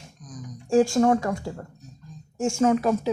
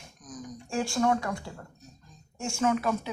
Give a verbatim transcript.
Mm. It's not comfortable. Mm-hmm. It's not comfortable.